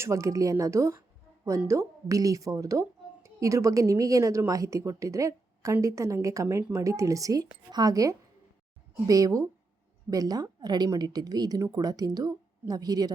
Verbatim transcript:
ವಾಗಿರಲಿ ಅನ್ನೋದು ಒಂದು ಬಿಲೀಫ್ ಅವ್ರದ್ದು. ಇದ್ರ ಬಗ್ಗೆ ನಿಮಗೇನಾದರೂ ಮಾಹಿತಿ ಕೊಟ್ಟಿದ್ರೆ ಖಂಡಿತ ನನಗೆ ಕಮೆಂಟ್ ಮಾಡಿ ತಿಳಿಸಿ. ಹಾಗೆ ಬೇವು ಬೆಲ್ಲ ರೆಡಿ ಮಾಡಿಟ್ಟಿದ್ವಿ, ಇದನ್ನು ಕೂಡ ತಿಂದು ನಾವು ಹಿರಿಯರ